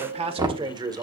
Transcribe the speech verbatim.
Passing stranger is